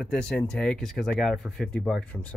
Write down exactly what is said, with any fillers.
with this intake is because I got it for fifty bucks from